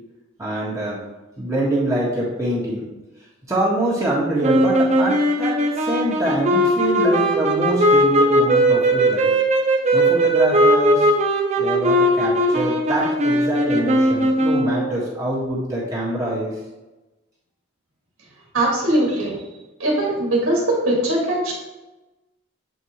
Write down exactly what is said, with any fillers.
and uh, blending like a painting. It's almost unreal, but at the same time, it feels like the most real moment of your life. No photographers ever capture that exact emotion, no matters how good the camera is. Absolutely. Even because the picture can